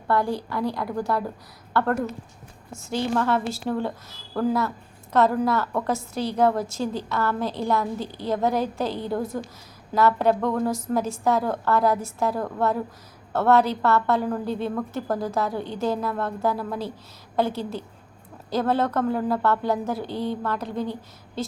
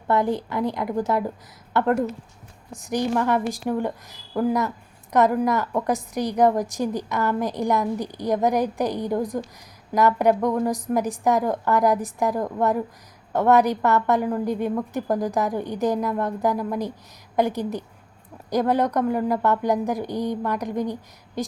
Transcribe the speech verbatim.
చెప్పాలి అని అడుగుతాడు. అప్పుడు శ్రీ మహావిష్ణువులో ఉన్న కరుణ ఒక స్త్రీగా వచ్చింది. ఆమె ఇలా అంది, ఎవరైతే ఈరోజు నా ప్రభువును స్మరిస్తారో ఆరాధిస్తారో వారు వారి పాపాల నుండి విముక్తి పొందుతారు. ఇదే నా వాగ్దానం అని పలికింది. యమలోకంలో ఉన్న పాపులందరూ ఈ మాటలు విని